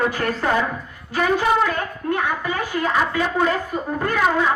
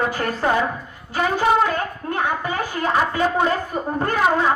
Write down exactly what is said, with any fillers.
sir, ज्यांच्यामुळे मी आपल्याशी आपल्या पुढे उभी राहून